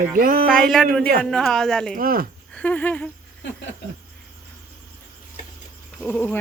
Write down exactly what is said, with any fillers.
pilot हुने भन्नु अजाले